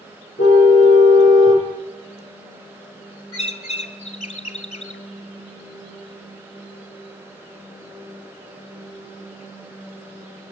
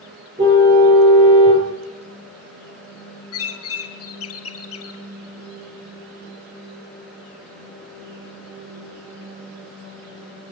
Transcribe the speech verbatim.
(no speech)